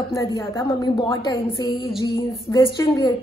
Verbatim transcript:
अपना दिया था। मम्मी बहुत टाइम से जीन्स वेस्टर्न वेयर